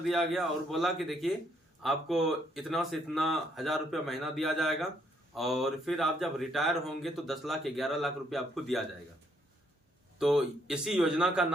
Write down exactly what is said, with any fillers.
दिया गया और बोला कि देखिए आपको इतना से इतना हजार रुपया महीना दिया जाएगा और फिर आप जब रिटायर होंगे तो दस लाख ग्यारह लाख रुपया आपको दिया जाएगा। तो इसी योजना का